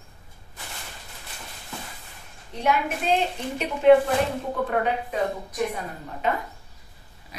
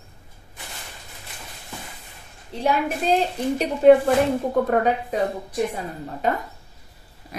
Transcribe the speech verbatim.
ఇలాంటిదే ఇంటికి ఉపయోగపడే ఇంకొక ప్రోడక్ట్ బుక్ చేశాను అనమాట.